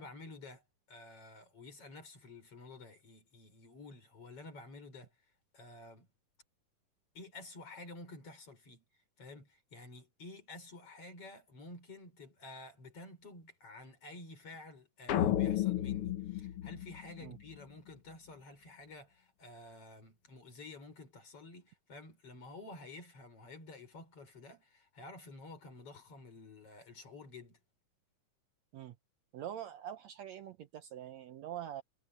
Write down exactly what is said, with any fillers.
بعمله ده آه ويسأل نفسه في في الموضوع ده، ي- ي- يقول هو اللي انا بعمله ده آه ايه اسوأ حاجة ممكن تحصل فيه؟ فاهم؟ يعني ايه اسوأ حاجة ممكن تبقى بتنتج عن اي فعل آه بيحصل مني؟ هل في حاجة مم. كبيرة ممكن تحصل؟ هل في حاجة آه مؤذية ممكن تحصل لي؟ فاهم؟ لما هو هيفهم وهيبدأ يفكر في ده، هيعرف ان هو كان مضخم ال- الشعور جدا. مم. اللي هو اوحش حاجه ايه ممكن تحصل، يعني ان هو